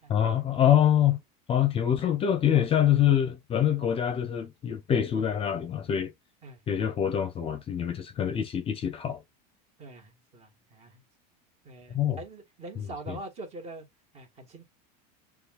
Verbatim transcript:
哦哦哦，挺不错，就有点像就是反正国家就是有背书在那里嘛，所以嗯，有些活动什么，你们就是跟着一起一起跑。对啊，是啊，哎，对，哦，人人嗯，挺少的话就觉得哎很轻